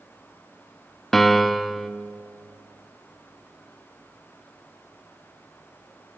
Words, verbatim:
(no speech)